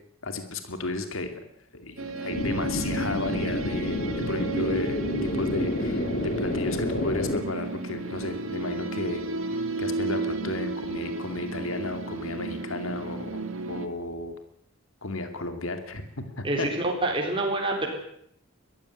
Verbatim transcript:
así pues como tú dices que hay, hay demasiada variedad de, de, por ejemplo, de tipos de, de platillos que tú podrías preparar, porque no sé, me imagino que, que has pensado pronto en comida, comida italiana o comida mexicana o, o comida colombiana. Es, es, una, es una buena